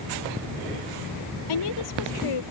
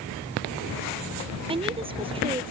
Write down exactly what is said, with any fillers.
I knew this would take